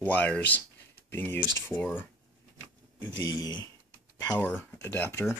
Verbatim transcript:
wires being used for the power adapter.